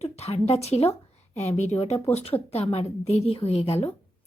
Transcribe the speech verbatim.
একটু ঠান্ডা ছিল, ভিডিওটা পোস্ট করতে আমার দেরি হয়ে গেল।